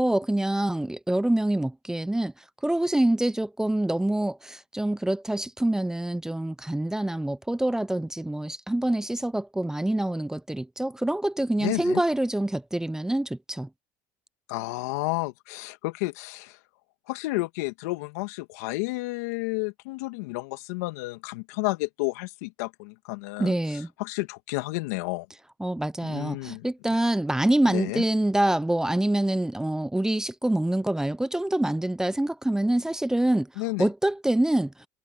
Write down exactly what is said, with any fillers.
어 그냥 여러 명이 먹기에는 그러고서 인제 쪼끔 너무 좀 그렇다 싶으면은 좀 간단한 뭐 포도라든지 뭐 시 한 번에 씻어 갖고 많이 나오는 것들 있죠? 그런 것들 그냥 네네. 생과일을 좀 곁들이면은 좋죠. 아 그렇게 확실히 이렇게 들어보니까 확실히 과일 통조림 이런 거 쓰면은 간편하게 또 할 수 있다 보니까는 네. 확실히 좋긴 하겠네요. 어 맞아요. 음 일단 '많이 네. 만든다.' 뭐 아니면은 어 '우리 식구 먹는 거 말고 좀 더 만든다.' 생각하면은 사실은 네네. 어떨 때는